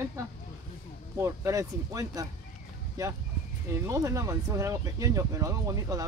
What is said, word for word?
por tres cincuenta. Ya, eh, no es la mansión, es algo pequeño, pero algo bonito a la